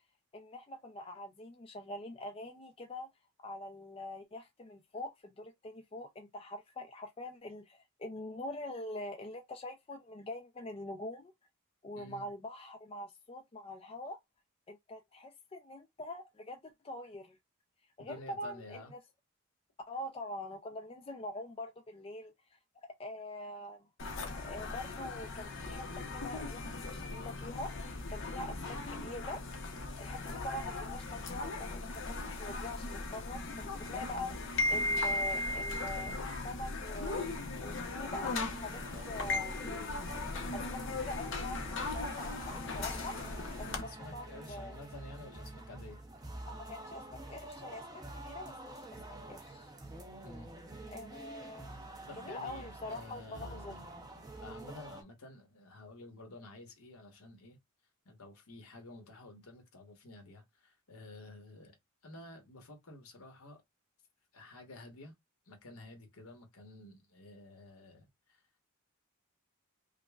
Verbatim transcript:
إن إحنا كنا قاعدين مشغّلين أغاني كده على اليخت من فوق في الدور التاني فوق، أنت حرف حرفيًا ال النور ال اللي أنت شايفه من جاي من النجوم، ومع إمم. البحر مع الصوت مع الهوا، أنت تحس إن أنت بجد طاير. غير دنيا طبعًا تانية ها؟ الناس. آه طبعًا، وكنا بننزل نعوم برضه بالليل. آآ آآ برضه كان في حتّة كده اليخت اللي شِلنا فيها كان فيها أسماك كبيرة. الحتّة دي طبعًا ما كناش ناخدوها لإن ما كناش بنودّيها عشان نتصوّر، كنت بتلاقي بقى ال ال السمك و وفي بقى حاجات أسماك كده أنواع مختلفة عن باقي الصراحة، ما كناش أسماك بنقعد. قرش عامةً يعني والّا أسماك عادية؟ ما كانتش أسماك قرش، هي أسماك كبيرة بس مش أسماك قرش. آآ جميلة أوي بصراحة والمناظر. عامةً، عامةً هاقول لِك برضه أنا عايز إيه علشان إيه، لو في حاجة متاحة قدّامِك تعرّفيني عليها. آآ أنا بافكّر بصراحة في حاجة هادية، مكان هادي كده، مكان آآ